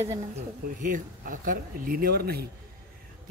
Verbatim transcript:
हे आकार लिहिण्यावर नाही,